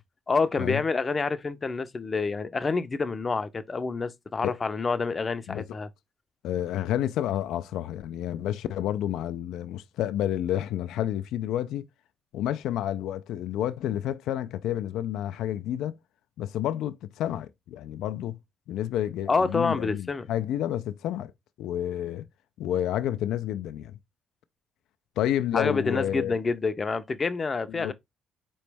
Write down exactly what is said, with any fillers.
اه كان فاهم. بيعمل اغاني، عارف انت الناس اللي يعني اغاني جديده من نوعها، كانت اول ناس تتعرف على النوع ده من الاغاني ساعتها. بالظبط. آه، اغاني سبق عصرها، يعني هي ماشيه برضو مع المستقبل اللي احنا الحال اللي فيه دلوقتي، وماشيه مع الوقت الوقت اللي فات. فعلا كانت هي بالنسبه لنا حاجه جديده، بس برضو تتسمع يعني. برضو بالنسبه اه للجيل طبعا القديم بتسمع. حاجه جديده بس اتسمعت و... وعجبت الناس جدا يعني. طيب عجبت لو الناس جدا جدا كمان، بتجيبني انا في أغ-